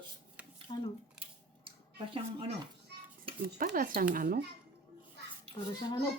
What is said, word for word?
Ano? Para siyang ano? Para siyang ano? Para siyang ano?